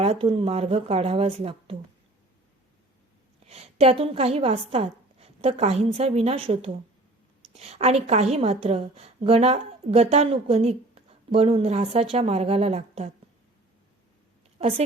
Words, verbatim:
काळातून मार्ग काढावाच लागतो. त्यातून काही वाचतात तर काहींचा विनाश होतो आणि काही मात्र गणा गतानुगणिक बनून ऱ्हासाच्या मार्गाला लागतात. असे